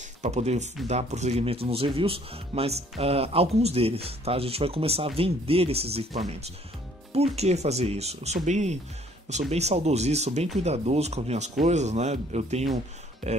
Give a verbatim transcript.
para poder dar prosseguimento nos reviews, mas uh, alguns deles, tá? A gente vai começar a vender esses equipamentos. Por que fazer isso? Eu sou bem, eu sou bem saudosista, sou bem cuidadoso com as minhas coisas, né? Eu tenho